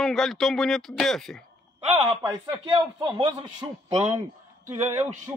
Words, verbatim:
Um galho tão bonito desse. Ah, rapaz, isso aqui é o famoso chupão. É o chupão.